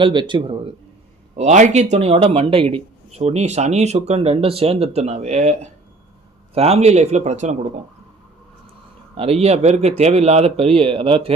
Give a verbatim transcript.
வெற்றி பெறுவது. வாழ்க்கை துணையோட மண்டையிடி. ஸோ நீ சனி சுக்கிரன் ரெண்டும் சேர்ந்துட்டுனாவே ஃபேமிலி லைஃப்பில் பிரச்சனை கொடுக்கும். நிறைய பேருக்கு தேவையில்லாத பெரிய அதாவது